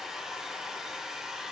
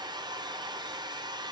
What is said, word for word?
(no speech)